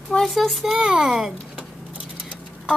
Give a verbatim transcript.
Why so sad?